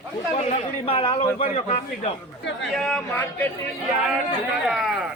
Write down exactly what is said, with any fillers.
ઉપર લગડી માલ આલો ઉપર કાપી દો. Marketing yard Junagadh.